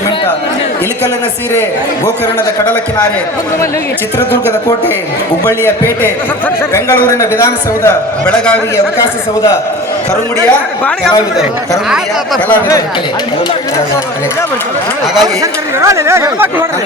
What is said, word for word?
ಇಲಕಲ್ಲಿನ ಸೀರೆ, ಗೋಕರ್ಣದ ಕಡಲ ಕಿನಾರೆ, ಚಿತ್ರದುರ್ಗದ ಕೋಟೆ, ಹುಬ್ಬಳ್ಳಿಯ ಪೇಟೆ, ಬೆಂಗಳೂರಿನ ವಿಧಾನಸೌಧ, ಬೆಳಗಾವಿಯ ಅವಕಾಶ ಸೌಧ, ಕರುಮುಡಿಯ ಕಲಾವಿದರು ಕರುಮುಡಿಯ ಕಲಾವಿದರು ಹಾಗಾಗಿ